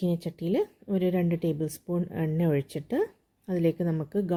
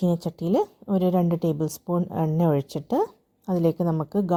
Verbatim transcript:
ചീനച്ചട്ടിയിൽ ഒരു രണ്ട് table spoon എണ്ണ ഒഴിച്ചിട്ട് അതിലേക്ക് നമുക്ക്